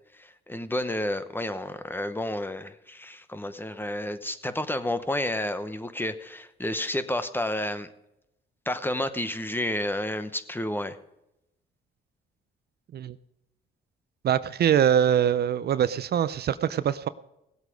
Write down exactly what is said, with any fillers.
une bonne, euh, voyons, un bon, euh, comment dire, euh, tu t'apportes un bon point euh, au niveau que le succès passe par, euh, par comment t'es jugé un, un petit peu, ouais. Mhm. Bah après, euh, ouais, bah c'est ça, hein, c'est certain que ça passe pas.